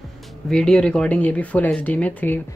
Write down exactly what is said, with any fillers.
video recording ये भी full H D में थ्री